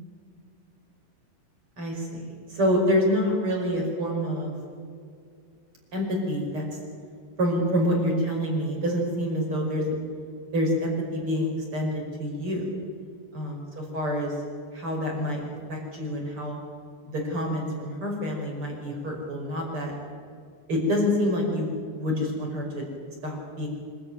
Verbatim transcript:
I see. So there's not really a form of empathy that's from from what you're telling me, it doesn't seem as though there's there's empathy being extended to you, um, so far as how that might affect you and how the comments from her family might be hurtful, not that it doesn't seem like you would just want her to stop being